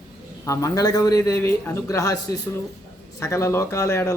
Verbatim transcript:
ఆ మంగళగౌరీదేవి అనుగ్రహాశీస్సులు సకల లోకాల ఎడల